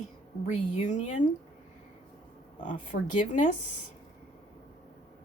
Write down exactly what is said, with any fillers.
reunion, uh, forgiveness,